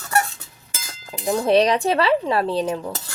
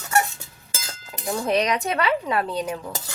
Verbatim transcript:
একদম হয়ে গেছে, এবার নামিয়ে নেব।